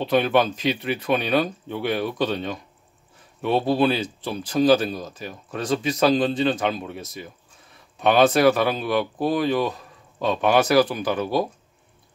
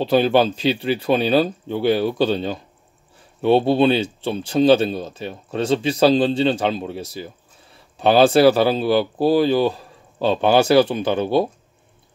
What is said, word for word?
보통 일반 피 삼백이십는 요게 없거든요. 요 부분이 좀 첨가된 것 같아요. 그래서 비싼 건지는 잘 모르겠어요. 방아쇠가 다른 것 같고 요 어, 방아쇠가 좀 다르고